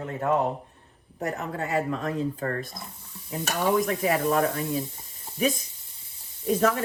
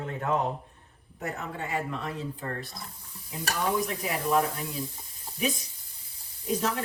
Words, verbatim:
at all, but I'm going to add my onion first. And I always like to add a lot of onion. This is not going to